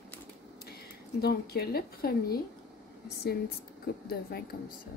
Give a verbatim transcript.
Donc, le premier, c'est une petite coupe de vin comme ça.